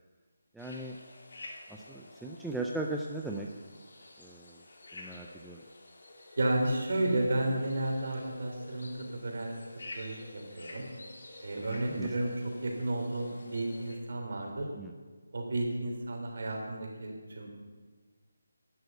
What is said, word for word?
Yani, aslında senin için gerçek arkadaşlık ne demek? Eee, bunu merak ediyorum. Yani, şöyle, ben genelde arkadaşlarımı kategora kategorik yapıyorum. Eee, Hı hı. örnek Nasıl? veriyorum, çok yakın olduğum bir iki insan vardır. Hıı. O bir iki insanla hayatımdaki tüm